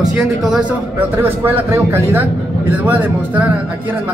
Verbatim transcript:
Haciendo y todo eso, pero traigo escuela, traigo calidad y les voy a demostrar aquí en el